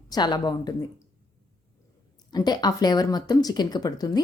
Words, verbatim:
చాలా బాగుంటుంది. అంటే ఆ ఫ్లేవర్ మొత్తం చికెన్కి పడుతుంది.